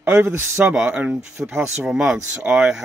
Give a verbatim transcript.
Over the summer and for the past several months, I